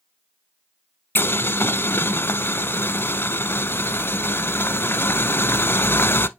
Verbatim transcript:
(no speech)